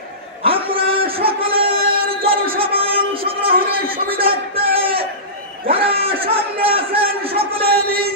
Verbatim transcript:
আমরা সকলের জনসভা অংশগ্রহণের সুবিধার্থে যারা সামনে আছেন সকলে